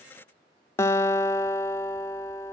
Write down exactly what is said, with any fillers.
(no speech)